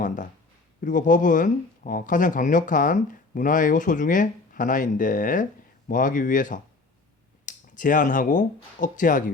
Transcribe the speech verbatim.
한다. 그리고 법은 어, 가장 강력한 문화의 요소 중에 하나인데 뭐 하기 위해서? 제한하고 억제하기 위해서.